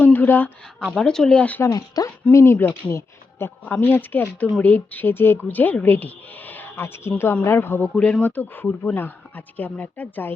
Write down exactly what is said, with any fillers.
বন্ধুরা আবারও চলে আসলাম একটা মিনি ব্লগ নিয়ে। দেখো আমি আজকে একদম রেড সেজে গুজে রেডি। আজ কিন্তু আমরা আর ভবঘুরের মতো ঘুরবো না, আজকে আমরা একটা জায়গা